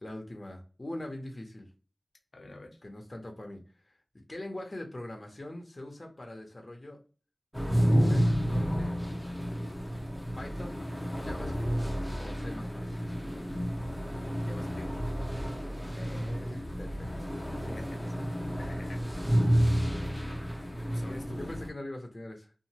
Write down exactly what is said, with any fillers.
La última, una bien difícil, A ver, a ver. que no es tanto para mí. ¿Qué lenguaje de programación se usa para desarrollo? Python, JavaScript o C++. JavaScript. Perfecto. Yo pensé que no le ibas a tener esa.